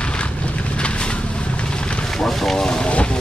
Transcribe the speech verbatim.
我走啊。